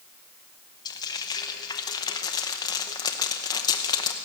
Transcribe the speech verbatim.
(no speech)